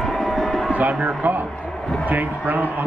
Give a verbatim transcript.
Vladimir Kopp, James Brown on